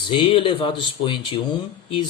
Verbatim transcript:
Z elevado ao expoente um e